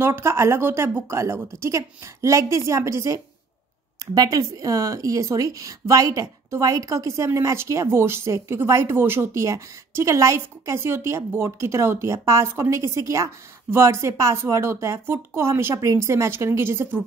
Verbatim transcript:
Note का अलग होता है, बुक का अलग होता है, ठीक है। लाइक दिस, यहाँ पे जैसे बैटल ये सॉरी वाइट है तो वाइट का किससे हमने मैच किया, वॉश से, क्योंकि वाइट वॉश होती है, ठीक है। लाइफ को कैसी होती है, बोट की तरह होती है। पास को हमने किससे किया, वर्ड से, पासवर्ड होता है। फुट को हमेशा प्रिंट से मैच करेंगे, जैसे फ्रूट